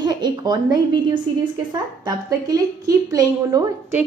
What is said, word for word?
एक और नई वीडियो सीरीज के साथ। तब तक के लिए कीप प्लेइंग ऊनो। टेक